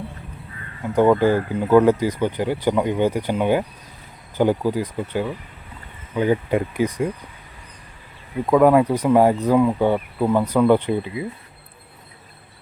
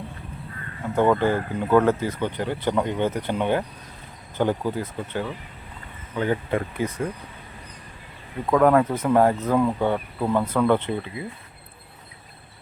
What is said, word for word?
అంత ఒకటి గిన్నె కోళ్ళు తీసుకొచ్చారు. చిన్న ఇవైతే చిన్నవే, చాలా ఎక్కువ తీసుకొచ్చారు. అలాగే టర్కీస్ ఇవి కూడా నాకు తెలిసి మ్యాక్సిమం ఒక టూ మంత్స్ ఉండొచ్చు వీటికి.